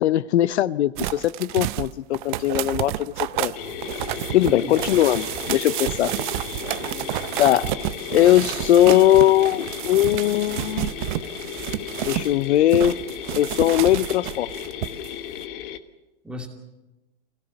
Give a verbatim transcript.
Ele nem sabia, tipo, eu sempre me confundo se tô cantinho da morte ou não tô canto. Tudo bem, continuando. Deixa eu pensar. Tá, eu sou um... Deixa eu ver... Eu sou um meio de transporte. Você...